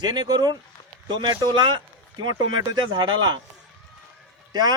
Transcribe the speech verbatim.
जेणेकरून टोमॅटोला किंवा टोमॅटोच्या झाडाला त्या